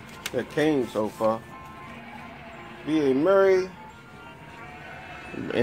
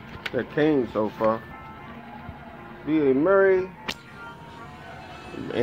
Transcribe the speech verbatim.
that came so far. B A Murray.